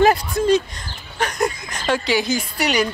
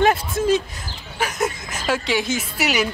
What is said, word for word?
left me. Okay, he's still in